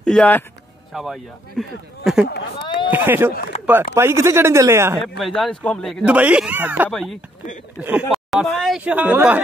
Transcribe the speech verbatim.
यार भाई किसे चढ़ने चले हैं भाईजान, इसको हम लेके दुबई भाई इसको